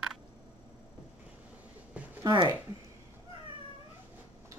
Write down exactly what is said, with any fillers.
All right.